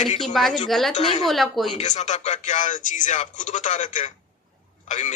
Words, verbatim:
की बात गलत नहीं बोला कोई। उनके साथ आपका क्या चीज है, आप खुद बता रहे थे अभी।